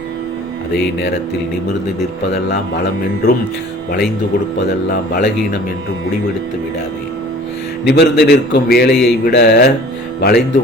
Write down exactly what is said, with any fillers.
அதே நேரத்தில் நிமிர்ந்து நிற்பதெல்லாம் பலம் என்றும் வளைந்து கொடுப்பதெல்லாம் பலகீனம் என்றும் முடிவெடுத்து விடாதே. நிமிர்ந்து நிற்கும் வேலையை விட வளைந்து